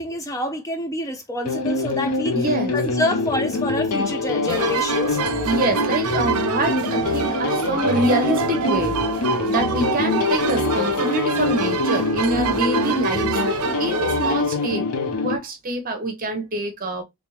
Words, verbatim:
is how we can be responsible so that we Yes. conserve forests for our future gen- generations. Yes, like uh, that I think are some realistic way that we can take responsibility for nature in our daily lives in a small step. What step uh, we can take? Uh,